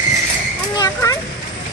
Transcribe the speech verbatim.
আমি এখন